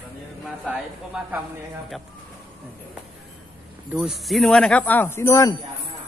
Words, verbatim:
ตอนนี้มาสายก็มาทำเนี่ยครับดูสีนวลนะครับอ้าวสีนวล